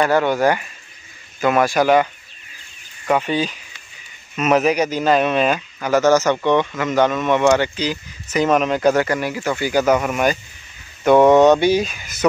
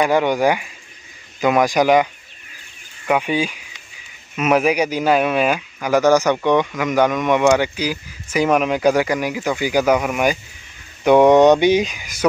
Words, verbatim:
पहला रोज़ा है तो माशाल्लाह काफ़ी मज़े के दिन आए हुए हैं। अल्लाह ताला सबको रमज़ानुल मुबारक की सही मानों में कदर करने की तौफीक अता फरमाए। तो अभी